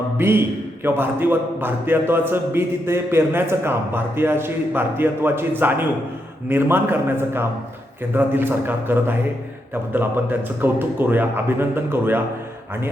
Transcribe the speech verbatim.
बी किंवा भारतीय भारतीयत्वाचं बी तिथे पेरण्याचं काम, भारतीयाची भारतीयत्वाची जाणीव निर्माण करण्याचं काम केंद्रातील सरकार करत आहे. त्याबद्दल आपण त्यांचं कौतुक करूया, अभिनंदन करूया आणि